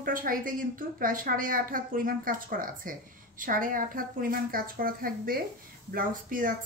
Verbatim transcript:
পুরোটা শাড়িতে কিন্তু প্রায় সাড়ে আট হাত পরিমাণ কাজ করা আছে, সাড়ে আট হাত পরিমাণ কাজ করা থাকবে। ব্লাউজ পিস আছে